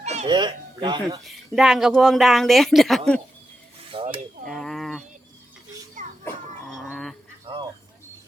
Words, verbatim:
เอ๊ะด่างกับพวงด่างเด้ด่างอ่าอ่า